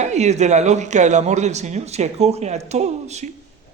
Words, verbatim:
Y desde la lógica del amor del Señor se acoge a todos, ¿sí?